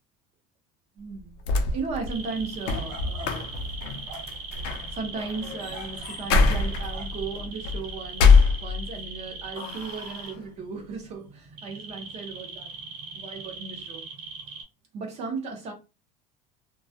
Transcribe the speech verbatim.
You know, I sometimes uh, uh, sometimes I used to kind of like I'll go on the show once once and then uh, I'll do what then I'll able to do. So I used to fantasize about that while watching the show. But some some